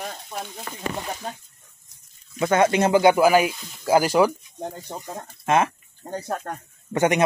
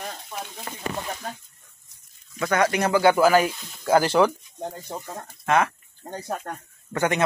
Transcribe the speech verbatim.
Kuan ka tinga bagat na. Basta tinga bagat to anay kaalisod? Nanay sok ka na. Ha? Nanay saka. Basta tinga